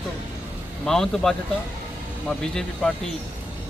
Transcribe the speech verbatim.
మా వంతు బాధ్యత మా బీజేపీ పార్టీ